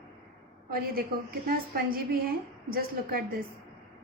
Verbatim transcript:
और ये देखो कितना स्पंजी भी है, जस्ट लुक एट दिस।